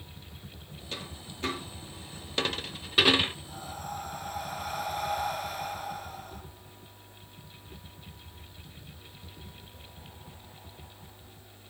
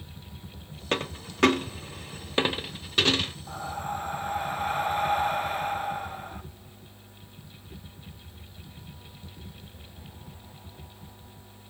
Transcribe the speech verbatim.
(no speech)